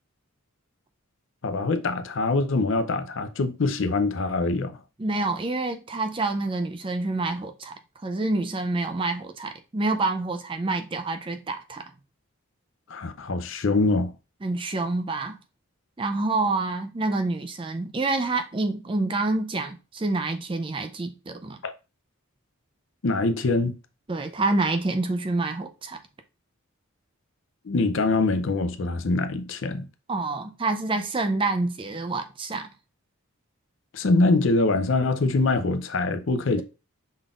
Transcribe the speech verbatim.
爸爸会打他，为什么要打他？就不喜欢他而已哦。没有，因为他叫那个女生去卖火柴，可是女生没有卖火柴，没有把火柴卖掉，他就会打她，啊好凶哦。很凶吧？然后啊，那个女生，因为她，你你刚刚讲是哪一天，你还记得吗？哪一天？对，她哪一天出去卖火柴？你刚刚没跟我说他是哪一天？哦，她是在圣诞节的晚上。圣诞节的晚上要出去卖火柴，不可以